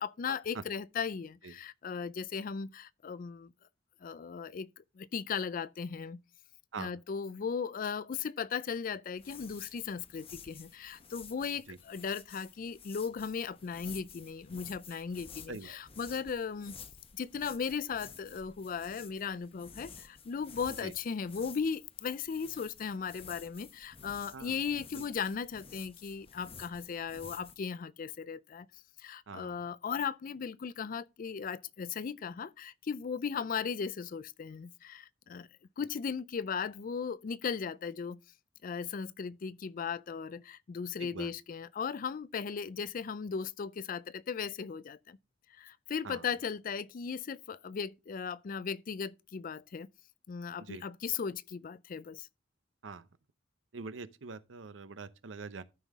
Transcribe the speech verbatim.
अपना हाँ, एक रहता ही है। जी। अ, जैसे हम अम, अ, एक टीका लगाते हैं अ, हाँ, तो वो अ, उससे पता चल जाता है कि हम दूसरी संस्कृति के हैं। तो वो एक जी, डर था कि लोग हमें अपनाएँगे कि नहीं, मुझे अपनाएँगे कि नहीं। सही बात। मगर अम, जितना मेरे साथ अ, हुआ है, मेरा अनुभव है, लोग बहुत जी, अच्छे हैं। वो भी वैसे ही सोचते हैं हमारे बारे में। अ, हाँ, यही है कि वो बिल्कुल। जानना चाहते हैं कि आप कहाँ से आए हो, आपके यहाँ कैसे रहता है। अ, हाँ, और आपने बिल्कुल कहा कि अच सही कहा कि वो भी हमारे जैसे सोचते हैं। अ, कुछ दिन के बाद वो निकल जाता है जो अ, संस्कृति की बात और दूसरे ठीक बात। देश के हैं और हम पहले जैसे हम दोस्तों के साथ रहते वैसे हो जाता है। फिर हाँ, पता चलता है कि ये सिर्फ़ व्यक अ, अपना व्यक्तिगत की बात है। उम, अपनी जी, आपकी सोच की बात है बस। हाँ, हाँ। ये बड़ी अच्छी बात है और बड़ा अच्छा लगा जान